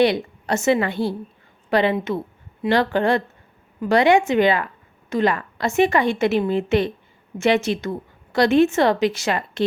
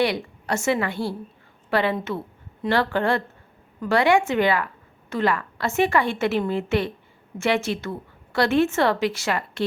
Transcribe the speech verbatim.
असं नाही, परंतु नकळत बऱ्याच वेळा तुला असे काहीतरी मिळते ज्याची तू कधीच अपेक्षा केली